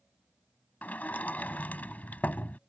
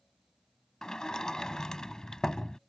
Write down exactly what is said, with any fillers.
(no speech)